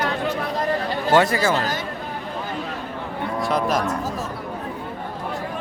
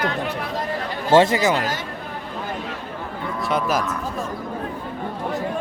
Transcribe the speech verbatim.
বয়সে কেমন? সাত দাঁত।